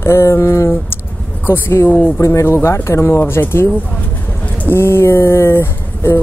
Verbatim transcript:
Um, consegui o primeiro lugar, que era o meu objetivo, e uh,